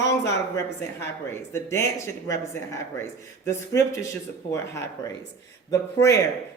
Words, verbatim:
songs ought to represent high praise. The dance should represent high praise. The scripture should support high praise. The prayer